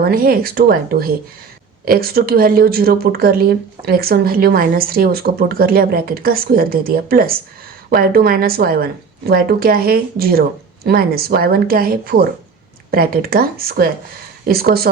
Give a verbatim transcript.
One है, x to Y to है। X to की वैल्यू जीरो पुट कर लिए, x one value minus three उसको पुट कर लिया, ब्रैकेट का स्क्वायर दे दिया, plus Y to minus Y one, Y to क्या है जीरो, माइनस वाई वन क्या है फोर, ब्रैकेट का स्क्वायर। इसको